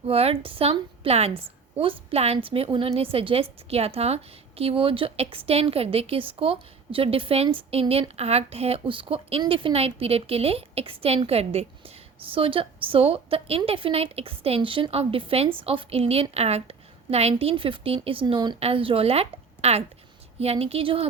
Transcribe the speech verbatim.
Word some plans, उस plans में उन्होंने सजेस्ट किया था कि वो जो एक्सटेंड कर दे, किसको, जो डिफेंस इंडियन एक्ट है उसको इनडेफिनाइट पीरियड के लिए एक्सटेंड कर दे। सो जो so the indefinite extension of defence of Indian act nineteen fifteen is known as Rowlatt act. यानी कि जो